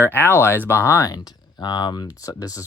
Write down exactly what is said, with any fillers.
allies behind. Um, so this is